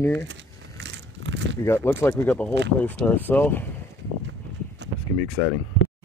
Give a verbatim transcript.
Here we got, looks like we got the whole place to ourselves. It's gonna be exciting.